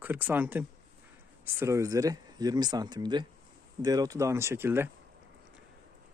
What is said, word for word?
kırk santim. Sıra üzeri yirmi santimdi. Dereotu da aynı şekilde